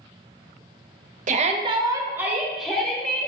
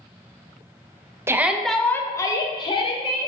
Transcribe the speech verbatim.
ten dollars? Are you kidding me?